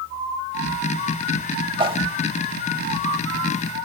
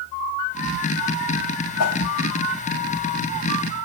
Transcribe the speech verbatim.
(no speech)